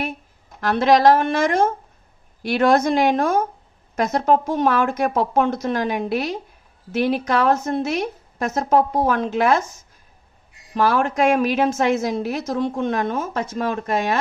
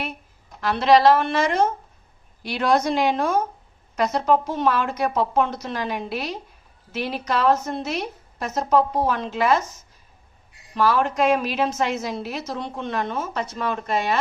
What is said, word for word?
అందరూ ఎలా ఉన్నారు? ఈరోజు నేను పెసరపప్పు మామిడికాయ పప్పు వండుతున్నానండి. దీనికి కావాల్సింది పెసరపప్పు వన్ గ్లాస్, మామిడికాయ మీడియం సైజ్ అండి తురుముకున్నాను, పచ్చి మామిడికాయ